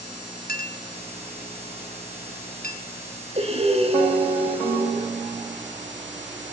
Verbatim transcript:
(no speech)